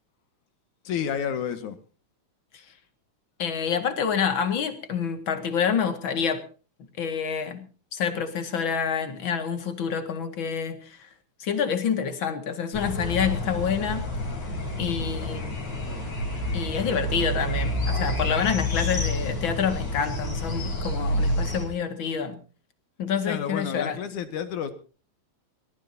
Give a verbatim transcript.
Sí, hay algo de eso. Eh, y aparte, bueno, a mí en particular me gustaría eh, ser profesora en, en algún futuro, como que siento que es interesante, o sea, es una salida que está buena y, y es divertido también. O sea, por lo menos las clases de teatro me encantan, son como un espacio muy divertido. Entonces, Claro, qué sé bueno, yo, la clase de teatro